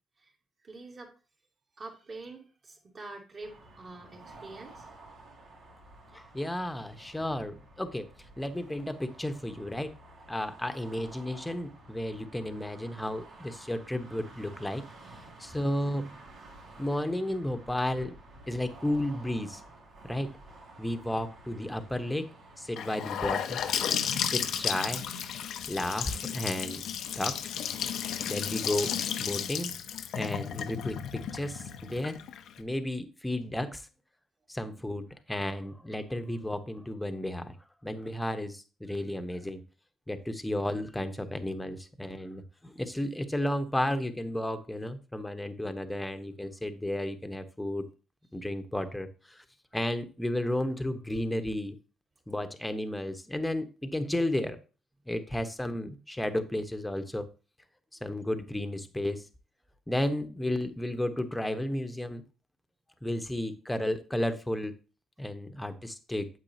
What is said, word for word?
Please up, up paints the trip uh, experience. Yeah, sure. Okay, let me paint a picture for you, right? Uh, a imagination where you can imagine how this your trip would look like. So, morning in Bhopal is like cool breeze, right? We walk to the upper lake, sit by the water, sip chai, laugh and talk. Then we go boating and we will click pictures there, maybe feed ducks some food, and later we walk into Ban Bihar. Ban Bihar is really amazing. Get to see all kinds of animals, and it's it's a long park. You can walk, you know, from one end to another, and you can sit there. You can have food, drink water, and we will roam through greenery, watch animals, and then we can chill there. It has some shadow places also, some good green space. Then we'll we'll go to tribal museum. We'll see color, colorful and artistic